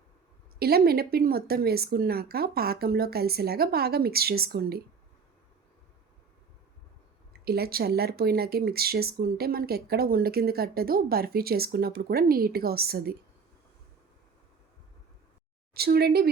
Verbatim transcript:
ఇలా మినప్పిండి మొత్తం వేసుకున్నాక పాకంలో కలిసేలాగా బాగా మిక్స్ చేసుకోండి. ఇలా చల్లారిపోయినాకే మిక్స్ చేసుకుంటే మనకి ఎక్కడ ఉండ కింద కట్టదు. బర్ఫీ చేసుకున్నప్పుడు కూడా నీట్‌గా వస్తది. చూడండి